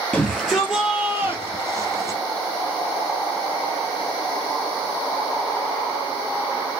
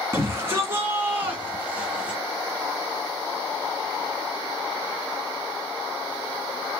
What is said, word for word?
Come on!